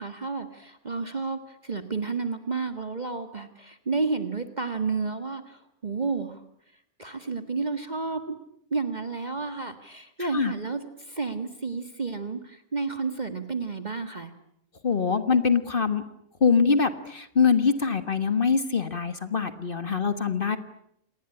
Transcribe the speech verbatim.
ค่ะถ้าแบบเราชอบศิลปินท่านนั้นมากๆแล้วเราแบบได้เห็นด้วยตาเนื้อว่าโอ้โฮถ้าศิลปินที่เราชอบอย่างงั้นแล้วอะค่ะอยากค่ะ ถามแล้วแสงสีเสียงในคอนเสิร์ตนั้นเป็นยังไงบ้างคะโอ้โฮมันเป็นความคุ้มที่แบบเงินที่จ่ายไปเนี่ยไม่เสียดายสักบาทเดียวนะคะเราจำได้